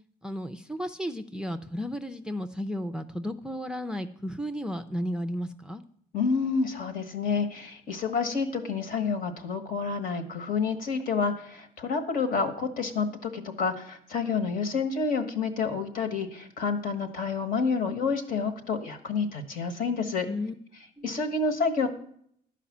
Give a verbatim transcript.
あの、忙しい時期やトラブル時でも作業が滞らない工夫には何がありますか？うーん、そうですね。忙しい時に作業が滞らない工夫については、トラブルが起こってしまった時とか、作業の優先順位を決めておいたり、簡単な対応マニュアルを用意しておくと役に立ちやすいんです。うん。急ぎの作業